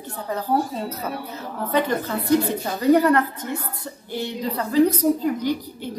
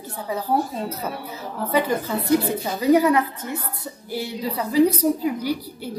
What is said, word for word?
qui s'appelle Rencontre. En fait, le principe, c'est de faire venir un artiste et de faire venir son public et